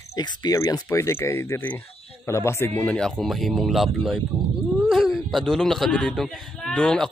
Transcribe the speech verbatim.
experience pwede kay diri. Palabasig muna ni akong mahimong love life. Uh, padulong nakadiri dong. Dong ako